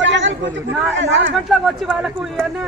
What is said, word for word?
నాలుగు గంటలకు వచ్చి వాళ్ళకు